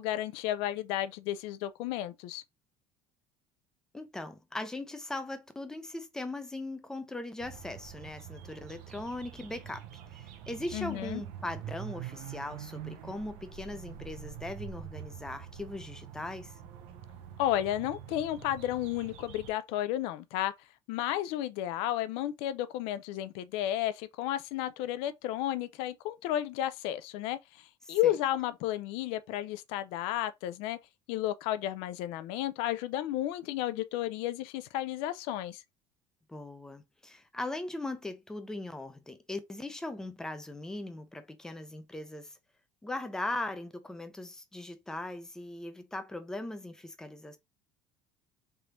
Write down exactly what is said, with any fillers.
Garantir a validade desses documentos? Então, a gente salva tudo em sistemas em controle de acesso, né? Assinatura eletrônica e backup. Existe Uhum. algum padrão oficial sobre como pequenas empresas devem organizar arquivos digitais? Olha, não tem um padrão único obrigatório, não, tá? Mas o ideal é manter documentos em P D F com assinatura eletrônica e controle de acesso, né? E usar Certo. uma planilha para listar datas, né? E local de armazenamento ajuda muito em auditorias e fiscalizações. Boa. Além de manter tudo em ordem, existe algum prazo mínimo para pequenas empresas guardarem documentos digitais e evitar problemas em fiscalização?